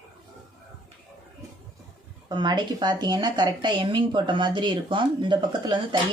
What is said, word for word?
இப்போ மடக்கி பார்த்தீங்கன்னா கரெக்டாக எம்மிங் போட்ட மாதிரி இருக்கும். இந்த பக்கத்தில் வந்து தையல்